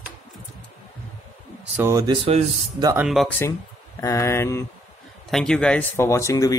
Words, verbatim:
So this was the unboxing, and thank you guys for watching the video.